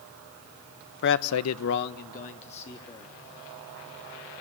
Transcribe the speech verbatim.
Perhaps I did wrong in going to see her.